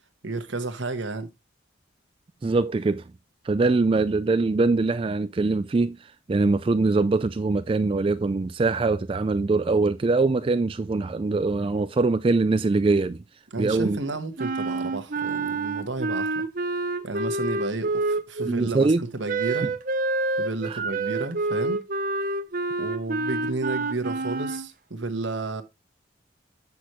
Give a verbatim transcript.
غير كذا حاجة يعني. بالظبط كده. فده الم... ده البند اللي احنا هنتكلم فيه. يعني المفروض نظبطه، نشوفه مكان وليكن مساحة وتتعمل دور أول كده، أو مكان نشوفه نح- نوفره مكان للناس اللي جاية دي. أنا دي شايف أول. إنها ممكن تبقى على بحر، يعني الموضوع يبقى أحلى. يعني مثلا يبقى إيه، في في فيلا مثلا نصيف. تبقى كبيرة، فيلا تبقى كبيرة فاهم، وبجنينة كبيرة خالص، فيلا